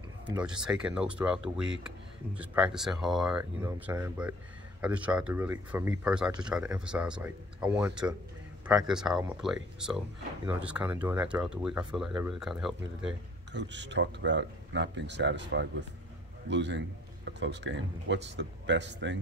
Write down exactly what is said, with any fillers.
you know, just taking notes throughout the week, mm-hmm. just practicing hard, you know what I'm saying? But I just tried to really, for me personally, I just tried to emphasize, like, I wanted to practice how I'm going to play. So, you know, just kind of doing that throughout the week, I feel like that really kind of helped me today. Coach talked about not being satisfied with losing a close game. Mm-hmm. What's the best thing